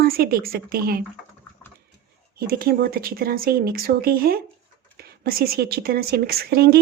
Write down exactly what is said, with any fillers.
वहाँ से देख सकते हैं। ये देखें बहुत अच्छी तरह से ये मिक्स हो गई है। बस इसे अच्छी तरह से मिक्स करेंगे।